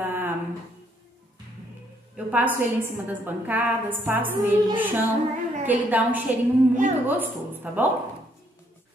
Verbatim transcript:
Eu passo ele em cima das bancadas, passo ele no chão, que ele dá um cheirinho muito gostoso, tá bom?